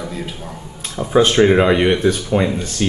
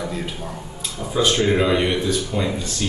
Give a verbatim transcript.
View tomorrow. How frustrated are you at this point in the season?